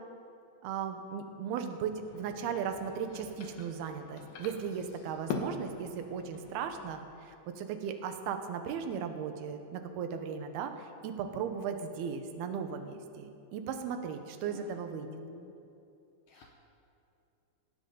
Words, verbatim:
а, может быть, вначале рассмотреть частичную занятость. Если есть такая возможность, если очень страшно, вот все-таки остаться на прежней работе на какое-то время, да, и попробовать здесь, на новом месте, и посмотреть, что из этого выйдет.